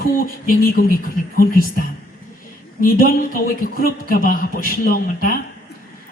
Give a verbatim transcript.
ku yang ni kong hon Kristan ngidon kawai ke krup kaba hapo shlong mata